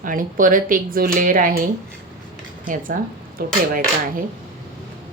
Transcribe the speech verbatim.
आणि परत एक जो लेयर आहे ह्याचा तो ठेवायचा आहे.